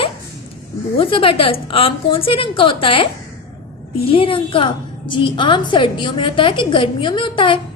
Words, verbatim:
बहुत जबरदस्त। आम कौन से रंग का होता है? पीले रंग का। जी, आम सर्दियों में होता है कि गर्मियों में होता है?